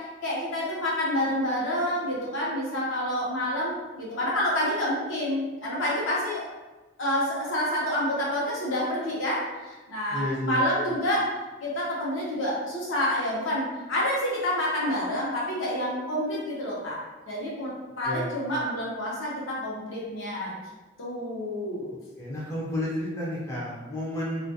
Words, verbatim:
kayak kita itu makan bareng-bareng gitu kan, bisa kalau malam gitu. Karena kalau pagi nggak mungkin, karena pagi pasti uh, salah satu anggota keluarga sudah pergi kan. Nah malam juga kita ketemunya juga susah ya, bukan ada sih kita makan bareng tapi nggak yang komplit gitu loh Kak. Jadi paling cuma bulan puasa kita komplitnya gitu. Oke, nah kalau boleh cerita nih Kak, momen